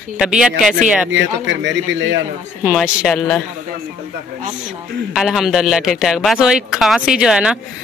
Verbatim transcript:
तबीयत कैसी है आपकी? तो फिर मेरी भी ले आना। माशाल्लाह, अल्हम्दुलिल्लाह ठीक ठाक। बस वही खांसी जो है ना